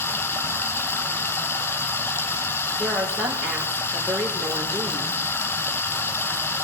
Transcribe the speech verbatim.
There are some asks, but there is no one doing them.